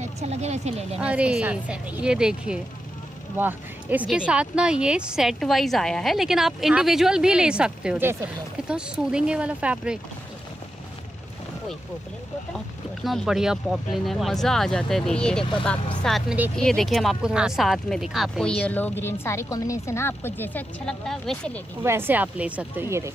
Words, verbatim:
अच्छा लगे वैसे ले लेना। अरे ये देखिए, वाह, इसके साथ ना ये सेट वाइज आया है, लेकिन आप इंडिविजुअल भी ले सकते हो। कितना सूदिंग है वाला फैब्रिक, कितना बढ़िया पॉपलिन है, मजा आ जाता है। देखिए ये देखो आप साथ में देखिए, ये देखिए हम आपको थोड़ा साथ में दिखाते हैं। आपको येलो ग्रीन सारे कॉम्बिनेशन है, आपको जैसे अच्छा लगता है वैसे ले वैसे आप ले सकते हो। ये देखो